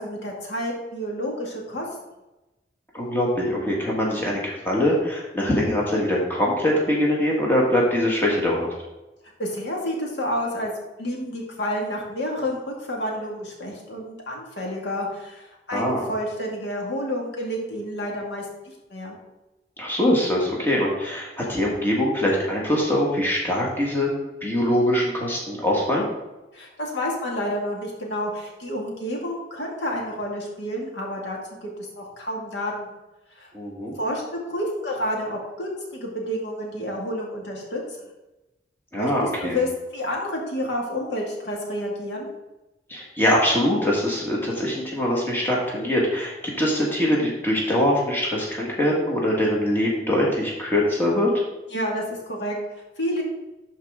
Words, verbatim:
Also, mit der Zeit biologische Kosten? Unglaublich. Okay, kann man sich eine Qualle nach längerer Zeit wieder komplett regenerieren oder bleibt diese Schwäche dauerhaft? Bisher sieht es so aus, als blieben die Quallen nach mehreren Rückverwandlungen geschwächt und anfälliger. Eine Ah, vollständige Erholung gelingt ihnen leider meist nicht mehr. ach so ist das, okay. Und hat die Umgebung vielleicht Einfluss darauf, wie stark diese biologischen Kosten ausfallen? Das weiß man leider noch nicht genau. Die Umgebung könnte eine Rolle spielen, aber dazu gibt es noch kaum Daten. Mhm. Forschende prüfen gerade, ob günstige Bedingungen die Erholung unterstützen. Ah, Möchtest du okay. wissen, wie andere Tiere auf Umweltstress reagieren? Ja, absolut. Das ist, äh, tatsächlich ein Thema, was mich stark tangiert. Gibt es denn Tiere, die durch dauerhaften Stress krank werden oder deren Leben deutlich kürzer wird? Ja, das ist korrekt. Viele